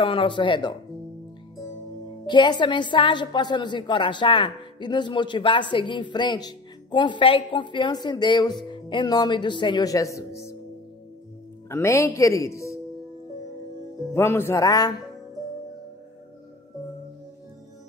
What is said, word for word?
ao nosso redor. Que essa mensagem possa nos encorajar e nos motivar a seguir em frente com fé e confiança em Deus, em nome do Senhor Jesus. Amém, queridos? Vamos orar.